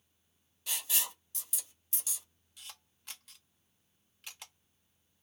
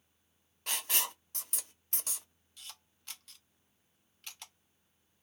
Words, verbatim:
(no speech)